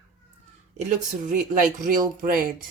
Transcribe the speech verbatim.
It looks re like real bread.